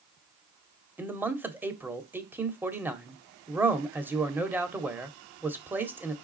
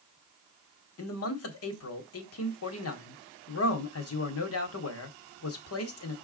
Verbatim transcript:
In the month of April, eighteen forty-nine, Rome, as you are no doubt aware, was placed in a